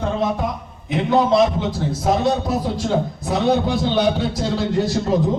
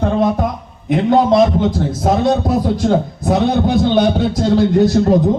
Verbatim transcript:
తర్వాత ఎన్నో మార్పులు వచ్చినాయి. సర్వేర్ పాస్ వచ్చిన సర్వేర్ పాస్ ల్యాబొరేటరీ చైర్మన్ చేసిన రోజు